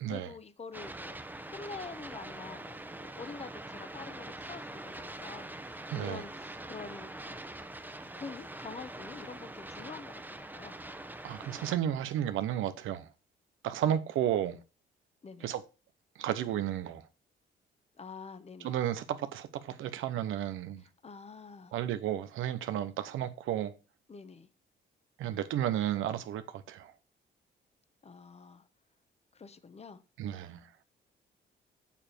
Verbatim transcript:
네. 그래도 이거를 끝내는 게 아니라 어딘가에서 제가 다른 거를 채워줘야 되니까 네. 그런 그런 공 경험들 이런 것들이 중요한 것 같아요. 아 그 선생님 하시는 게 맞는 것 같아요. 딱 사 놓고 네네. 계속 가지고 있는 거. 아 네네. 저는 샀다 팔았다, 샀다 팔았다 이렇게 하면은 아. 말리고 선생님처럼 딱 사 놓고 네네. 그냥 냅두면은 알아서 오를 것 같아요. 아 그러시군요. 네.